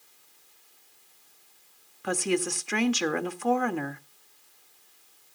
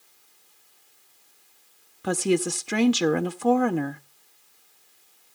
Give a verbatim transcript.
because he is a stranger and a foreigner.